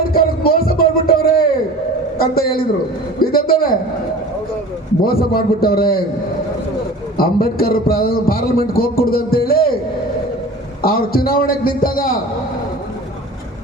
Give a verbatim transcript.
ಮೋಸ ಮಾಡ್ಬಿಟ್ಟವ್ರೆ ಅಂತ ಹೇಳಿದ್ರು. ಇದ್ದಾನೆ ಮೋಸ ಮಾಡ್ಬಿಟ್ಟವ್ರೆ. ಅಂಬೇಡ್ಕರ್ ಪಾರ್ಲಿಮೆಂಟ್ ಹೋಗ್ಕೊಡುದು ಅಂತ ಹೇಳಿ ಅವ್ರು ಚುನಾವಣೆಗೆ ನಿಂತಾಗ